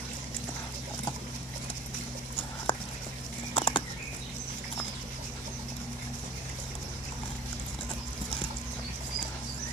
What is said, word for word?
(no speech)